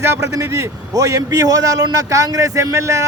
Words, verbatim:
ప్రజాప్రతినిధి ఓ ఎంపీ హోదాలో ఉన్న కాంగ్రెస్ ఎమ్మెల్యే